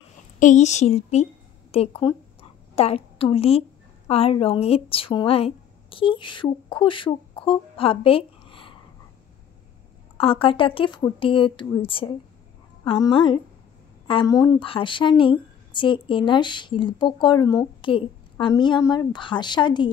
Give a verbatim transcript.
এই শিল্পী দেখুন তার তুলি আর রঙের ছোঁয়ায় কি সূক্ষ্ম সূক্ষ্মভাবে আঁকাটাকে ফুটিয়ে তুলছে। আমার এমন ভাষা নেই যে এনার শিল্পকর্মকে আমি আমার ভাষা দিয়ে